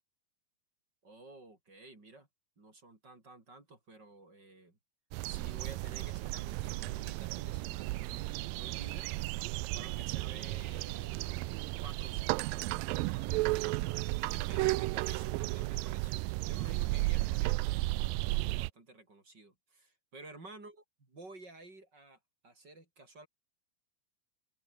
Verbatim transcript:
Oh, ok, mira, no son tan, tan, tantos, pero eh, sí voy a tener que sacar un tiempo de este fin de semana que estoy libre para que sea ver cuatro o cinco capítulos de una serie que me pareció. Yo me imagino que ya también es bastante reconocido. Pero hermano, voy a ir a hacer casual.